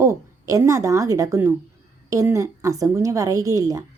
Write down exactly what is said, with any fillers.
ഓ എന്നാ ദാ കിടക്കുന്നു എന്ന് അസംകുഞ്ഞ് പറയുകയില്ല.